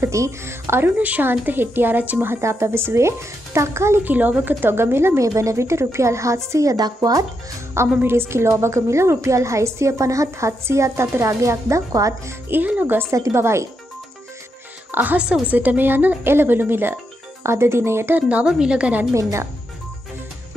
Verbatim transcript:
පති අරුණ ශාන්ත හෙට්ටිආරච්චි මහතා පැවසුවේ තක්කාලි කිලෝවක තොග මිල මේ වන විට රුපියල් හත්සිය දක්වාත් අම මිරිස් කිලෝවක මිල රුපියල් හයසිය පනහත් හත්සියත් අතර අගයක් දක්වාත් ඉහළ ගොස් ඇති බවයි. අහස උසටම යන එළවලු මිල අද දිනයට නව මිල ගණන් මෙන්න.